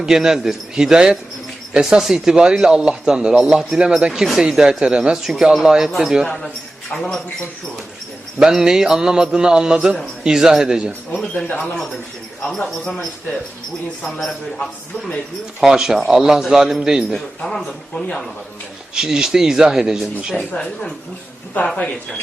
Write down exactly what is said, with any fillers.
geneldir. Hidayet esas itibariyle Allah'tandır. Allah dilemeden kimse hidayet eremez. Çünkü Allah ayette diyor. Anlamadığım konu şu olacak yani. Ben neyi anlamadığını anladım, izah edeceğim. Onu ben de anlamadım şimdi. Allah o zaman işte bu insanlara böyle haksızlık mı ediyor? Haşa. Allah hatta zalim değildir. Tamam da bu konuyu anlamadım ben. İşte izah edeceğim inşallah. İşte izah edeceğim. Bu, bu tarafa geçelim.